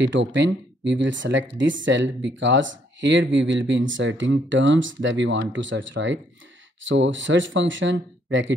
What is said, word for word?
it open, we will select this cell because here we will be inserting terms that we want to search, right? So search function bracket